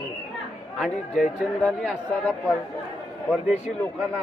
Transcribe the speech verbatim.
आणि जयचंदानी असताना पर परदेशी लोकांना